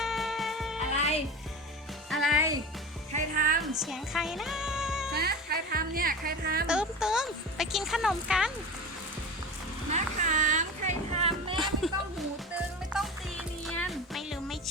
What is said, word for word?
อะไรอะไรใครทำเสียงใครนะฮะใครทำเนี่ยใครทำเติมเติมไปกินขนมกันมะขามใครทำแม่ไม่ต้องหูตึงไม่ต้องตีเนียนไม่ลืมไม่